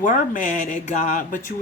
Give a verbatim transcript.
were mad at God, but you